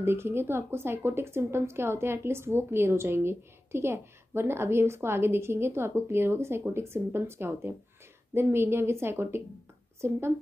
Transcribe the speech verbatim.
देखेंगे तो आपको साइकोटिक सिम्टम्स क्या होते हैं एटलीस्ट वो क्लियर हो जाएंगे, ठीक है। वरना अभी हम इसको आगे देखेंगे तो आपको क्लियर होगा कि साइकोटिक सिम्टम्स क्या होते हैं। Then mania with psychotic symptom,